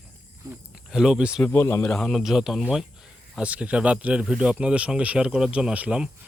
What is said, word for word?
Hello piece people, আমি রাহানুজ্জোহা তন্ময়। আজকে একটা রাত্রের ভিডিও আপনাদের সঙ্গে শেয়ার করার জন্য আসলাম।